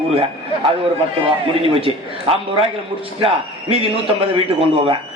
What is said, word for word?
ஊருக அது ஒரு பத்து ரூபா முடிஞ்சு போச்சு. ஐம்பது ரூபாய்க்கு முடிச்சுட்டா மீதி நூற்றம்பது வீட்டுக்கு கொண்டு போவேன்.